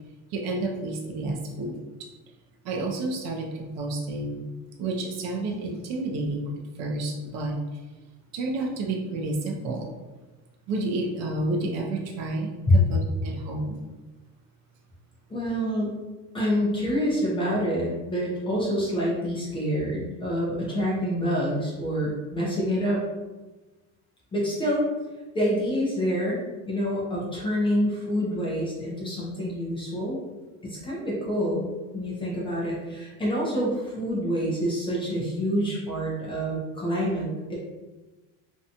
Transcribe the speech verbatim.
you end up wasting less food. I also started composting, which sounded intimidating at first, but turned out to be pretty simple. Would you e- uh, would you ever try composting at home? Well, I'm curious about it, but also slightly scared of attracting bugs or messing it up. But still, the idea is there, you know, of turning food waste into something useful. It's kind of cool when you think about it. And also, food waste is such a huge part of climate